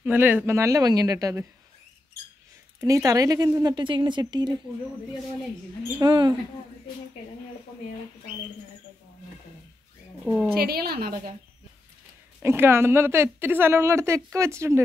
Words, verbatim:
നല്ല നല്ല ഭംഗിയുണ്ട് കേട്ടോ അത്. പിന്നെ ഈ തറയിലൊക്കെ എന്ത് നട്ട് വെച്ചേക്കുന്ന ചെട്ടിയിൽ? ആ ഓ ചെടികളാണ് അതൊക്കെ. കാണുന്നിടത്ത് ഒത്തിരി സ്ഥലമുള്ളിടത്തൊക്കെ വെച്ചിട്ടുണ്ട്.